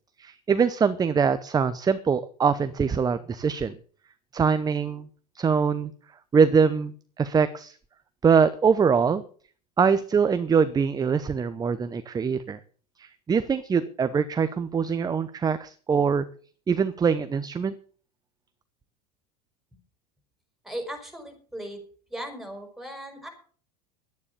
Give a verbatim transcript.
Even something that sounds simple often takes a lot of decision, timing, tone, rhythm, effects. But overall, I still enjoy being a listener more than a creator. Do you think you'd ever try composing your own tracks or even playing an instrument? I actually played piano when I